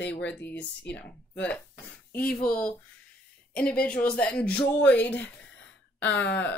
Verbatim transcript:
they were these, you know, the evil individuals that enjoyed uh,